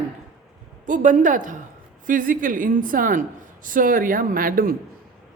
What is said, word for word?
वो बंदा था, फिजिकल इंसान, सर या मैडम।